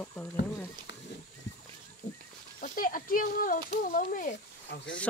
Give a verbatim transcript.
Ở đây ở chiêu nó xuống lâu mày.